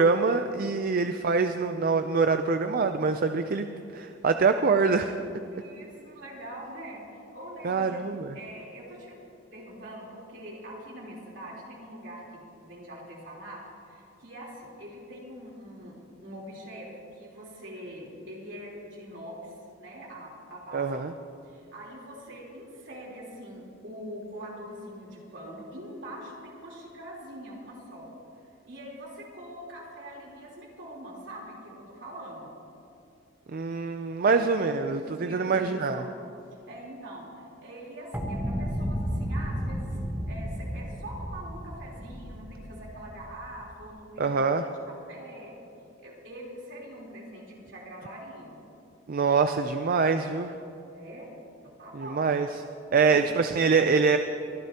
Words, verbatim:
programa e ele faz no, no horário programado, mas não sabia que ele até acorda. Isso, legal, né? Ô, né? Caramba. É, eu tô te perguntando porque aqui na minha cidade tem um lugar que vende artesanato que é assim, ele tem um, um, um objeto que você, ele é de inox, né? A, a base. Uhum. Aí você insere assim o coadorzinho de pano e embaixo tem uma xicrazinha, uma só. E aí você coa o café ali mesmo e toma, sabe o que eu tô falando? Hum, mais ou menos, eu tô tentando imaginar. É, então, ele é assim, é para pessoas assim, ah, às vezes é, você quer só tomar um cafezinho, não tem que fazer aquela garrafa, um Aham. de café, é, ele seria um presente que te agradaria. Nossa, demais, viu? É, tô falando. Demais. É, tipo assim, ele é, ele é